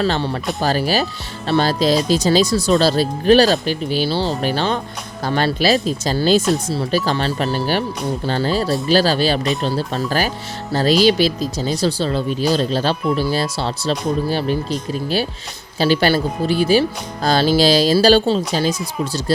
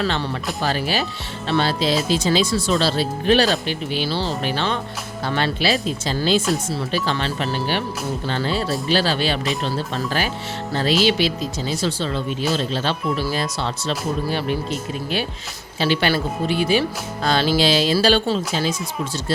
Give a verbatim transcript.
நாம் மட்டும் பாருங்கள். நம்ம தி சென்னை சில்க்ஸோட ரெகுலர் அப்டேட் வேணும் அப்படின்னா கமெண்ட்டில் தி சென்னை சில்க்ஸ்னு மட்டும் கமெண்ட் பண்ணுங்கள். உங்களுக்கு நான் ரெகுலராகவே அப்டேட் வந்து பண்ணுறேன். நிறைய பேர் தி சென்னை சில்க்ஸோட வீடியோ ரெகுலராக போடுங்க, ஷார்ட்ஸில் போடுங்க அப்படின்னு கேட்குறீங்க. கண்டிப்பாக எனக்கு புரியுது. நீங்கள் எந்த அளவுக்கு உங்களுக்கு சென்னை சில்க்ஸ் பிடிச்சிருக்கு